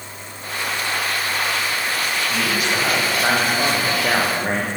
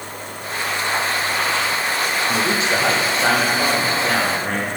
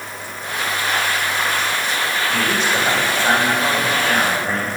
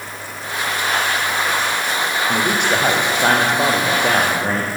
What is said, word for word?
You reach the height, five hundred down, right?